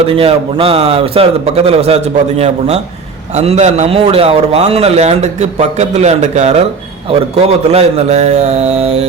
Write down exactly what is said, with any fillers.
பார்த்தீங்க அப்படின்னா விசாரித்த பக்கத்தில் விசாரித்து பார்த்தீங்க அப்படின்னா அந்த நம்மளுடைய அவர் வாங்கின லேண்டுக்கு பக்கத்து லேண்டுக்காரர் அவர் கோபத்தில் இந்த